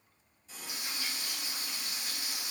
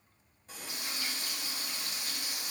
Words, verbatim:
(no speech)